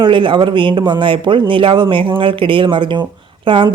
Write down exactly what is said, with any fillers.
ുള്ളിൽ അവർ വീണ്ടും ഒന്നായപ്പോൾ നിലാവ് മേഘങ്ങൾക്കിടയിൽ മറിഞ്ഞു. റാന്ത്